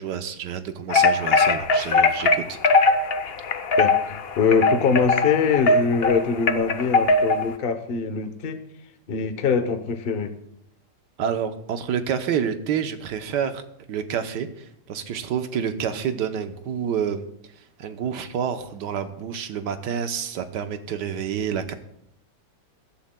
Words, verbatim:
jouer à- j'ai hâte de commencer à jouer à ça, là. Je- J'écoute. Bien. Euh, pour commencer, je vais te demander entre le café et le thé, et quel est ton préféré? Alors, entre le café et le thé, je préfère le café parce que je trouve que le café donne un goût, euh, un goût fort dans la bouche le matin. Ça permet de te réveiller. La, ca-